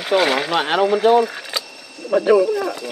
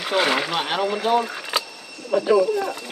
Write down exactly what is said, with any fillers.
ចូលណោះអានោះមិនចូលមិនចូល